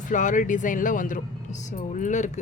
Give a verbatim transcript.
Floral டிசைனில் வந்துடும். So உள்ளே இருக்குது.